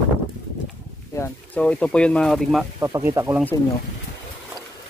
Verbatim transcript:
Ayan. So ito po yun mga kadigma, papakita ko lang sa inyo.